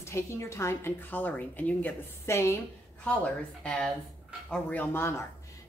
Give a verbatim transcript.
taking your time and coloring, and you can get the same colors as a real monarch.